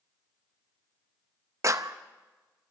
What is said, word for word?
(no speech)